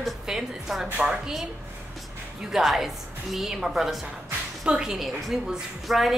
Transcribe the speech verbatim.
the fins, it started barking. You guys, me and my brother started booking it. We was running.